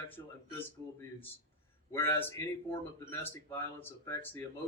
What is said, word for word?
sexual and physical abuse. Whereas any form of domestic violence affects the emotional